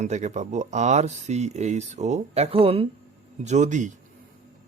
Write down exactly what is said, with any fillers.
থেকে পাবো আর C H O. এখন যদি